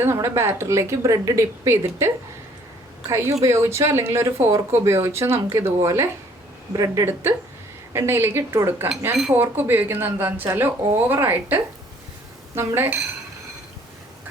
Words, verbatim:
നമ്മുടെ ബാറ്ററിലേക്ക് bread dip ചെയ്തിട്ട് കൈ ഉപയോഗിച്ചോ അല്ലെങ്കിൽ ഒരു ഫോർക്ക് ഉപയോഗിച്ചോ നമുക്കിതുപോലെ ബ്രെഡ് എടുത്ത് എണ്ണയിലേക്ക് ഇട്ട് കൊടുക്കാം. ഞാൻ ഫോർക്ക് ഉപയോഗിക്കുന്നത് എന്താണെന്ന് വെച്ചാൽ ഓവറായിട്ട് നമ്മുടെ